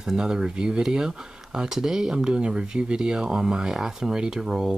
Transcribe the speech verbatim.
Another review video. Uh, today I'm doing a review video on my Athearn Ready to Roll